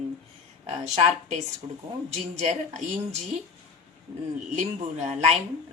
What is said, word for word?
Sharp taste கொடுக்கும். Ginger, இஞ்சி, Limbu, Lime